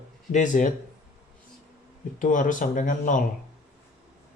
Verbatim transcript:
dz itu harus sama dengan nol.